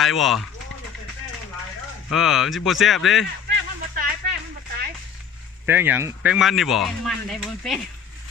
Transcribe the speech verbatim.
ตายบ่เออมันจะบดแซ่บเลยแป้งมันบดตายแป้งมันบดตายแป้งหยังแป้งมันนี่บ่แป้งมันได้บนแป้ง